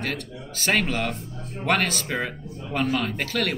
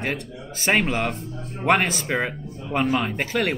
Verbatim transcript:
Same love, one in spirit, one mind. There clearly